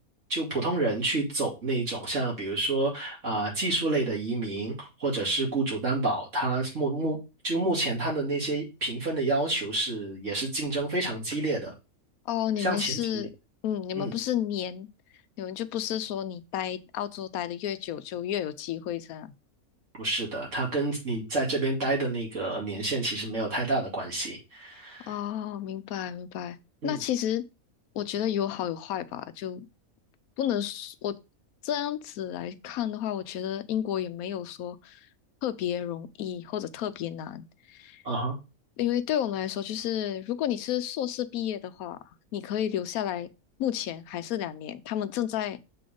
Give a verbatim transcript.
就普通人去走那种像比如说啊、呃、技术类的移民或者是雇主担保，它目目就目前它的那些评分的要求是也是竞争非常激烈的。哦，你们像前是，提，嗯，你们不嗯，是年，你们就不是说你待澳洲待的越久就越有机会这样。不是的，它跟你在这边待的那个年限其实没有太大的关系。哦，明白明白。那嗯，其实我觉得有好有坏吧，就不能说我这样子来看的话，我觉得英国也没有说特别容易或者特别难。啊哈，因为对我们来说，就是如果你是硕士毕业的话，你可以留下来，目前还是两年，他们正在